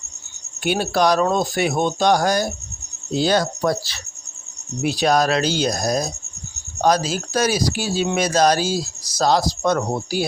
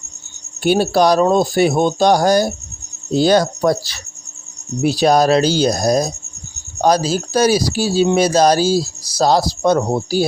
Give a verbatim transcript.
किन कारणों से होता है, यह पक्ष विचारणीय है। अधिकतर इसकी जिम्मेदारी सास पर होती है।